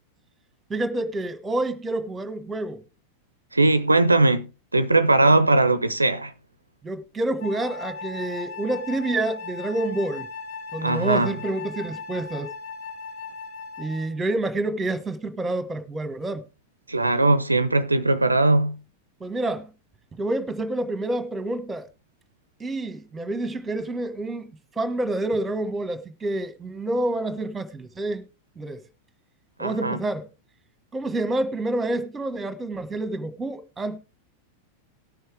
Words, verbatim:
Fíjate que hoy quiero jugar un juego. Sí, cuéntame, estoy preparado para lo que sea. Yo quiero jugar a que una trivia de Dragon Ball, donde nos vamos a hacer Ajá. preguntas y respuestas. Y yo imagino que ya estás preparado para jugar, ¿verdad? Claro, siempre estoy preparado. Pues mira, yo voy a empezar con la primera pregunta. Y me habéis dicho que eres un, un fan verdadero de Dragon Ball, así que no van a ser fáciles, ¿eh, Andrés? Vamos a Ajá. empezar. ¿Cómo se llamaba el primer maestro de artes marciales de Goku? An-